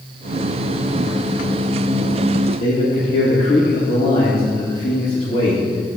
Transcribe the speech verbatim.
David could hear the creaking of the lines under the Phoenix's weight